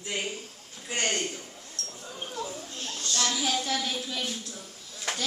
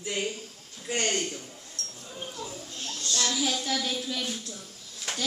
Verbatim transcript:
de crédito. Tarjeta de crédito.